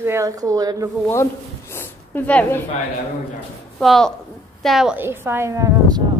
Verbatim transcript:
Really cool, another one. Very. Well, there what you fire arrows out.